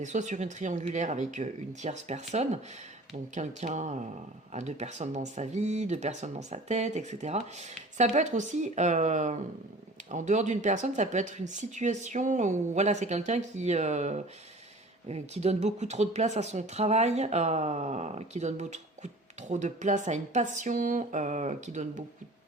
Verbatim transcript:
soit sur une triangulaire avec une tierce personne, donc quelqu'un a deux personnes dans sa vie, deux personnes dans sa tête, et cetera. Ça peut être aussi, euh, en dehors d'une personne, ça peut être une situation où voilà, c'est quelqu'un qui, euh, qui donne beaucoup trop de place à son travail, euh, qui donne beaucoup trop de place à une passion, euh, qui donne beaucoup